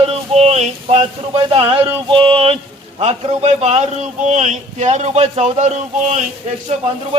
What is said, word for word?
रुपये, पाच रुपये, दहा रुपये, अकरा रुपये, बारा रुपये, तेरा रुपये, चौदा रुपये, एकशे पंधरा रुपये.